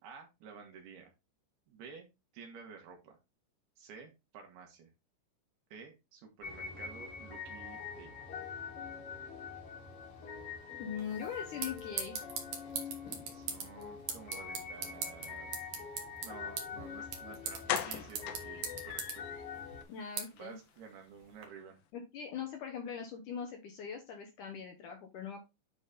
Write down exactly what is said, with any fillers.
A. Lavandería. B. Tienda de ropa. C. Farmacia. D. Supermercado Lucky A. Yo voy a decir Lucky A. No, comodidad. No, no, no es, no es trampa. Sí, sí, es Lucky A. Ah, okay. Vas ganando una arriba. Es que, no sé, por ejemplo, en los últimos episodios tal vez cambie de trabajo, pero no